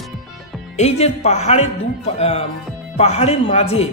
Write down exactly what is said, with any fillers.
এই যে পাহাড়ের দু পাহাড়ের মাঝে